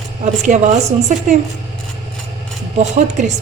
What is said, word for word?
आप इसकी आवाज़ सुन सकते हैं, बहुत क्रिस्प